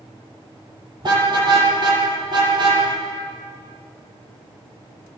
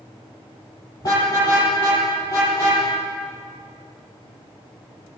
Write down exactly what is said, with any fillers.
(no speech)